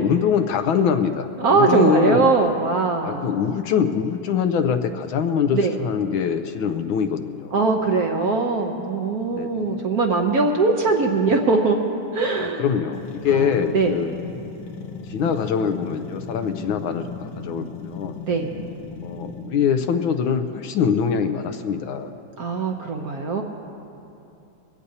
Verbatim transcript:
운동은 다 가능합니다. 아 정말요? 운동은 아 그 와. 우울증 우울증 환자들한테 가장 먼저 네. 추천하는 게 실은 운동이거든요. 아 그래요? 어 네네. 정말 만병통치약이군요. 아 그럼요. 이게 네. 그 진화 과정을 보면요. 사람의 진화 과정 과정을 보면 네. 어 우리의 선조들은 훨씬 운동량이 많았습니다. 아 그런가요?